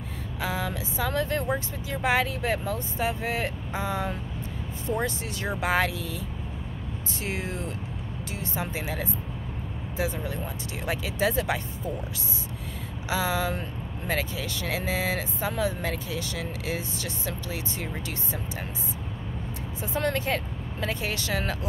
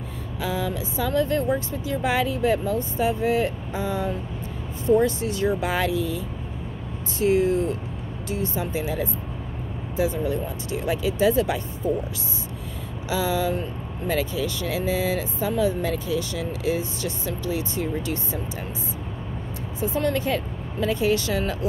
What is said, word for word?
Um, some of it works with your body, but most of it um, forces your body to do something that it doesn't really want to do. Like, it does it by force. Um, medication. And then some of the medication is just simply to reduce symptoms. So some of the medication